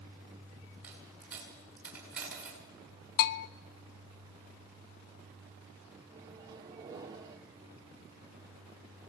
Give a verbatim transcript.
(no speech)